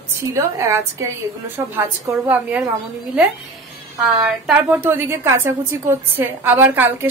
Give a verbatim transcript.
ছিল, আজকে এগুলো সব ভাজ করব আমি আর মামুনি মিলে। আর তারপর তো ওদিকে কাচাকুচি করছে, আবার কালকে